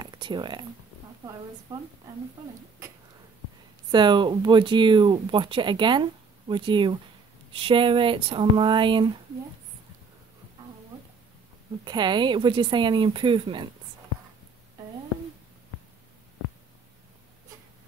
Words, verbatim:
to it. I thought it was fun and funny. So would you watch it again? Would you share it online? Yes, I would. Okay, would you say any improvements?